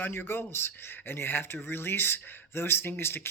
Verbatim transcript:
on your goals, and you have to release those things to